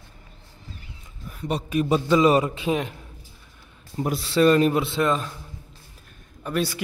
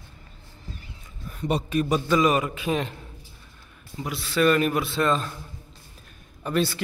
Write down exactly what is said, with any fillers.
बाकी बदल रखे हैं, बरसेगा नहीं बरसेगा। अब इसकी